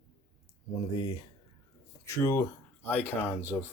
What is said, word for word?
one of the true icons of